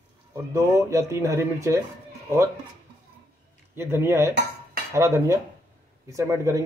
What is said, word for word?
और दो या तीन हरी मिर्च है और ये धनिया है, हरा धनिया, इसे हम ऐड करेंगे।